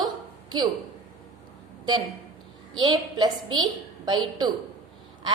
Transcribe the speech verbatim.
Q. Then A plus B by two.